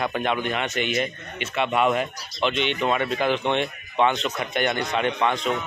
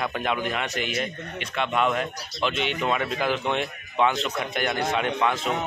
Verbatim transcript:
पंजाब लुधियाना से ही है, इसका भाव है। और जो ये तुम्हारे बिका दोस्तों है पाँच सौ खर्चा यानी साढ़े पाँच सौ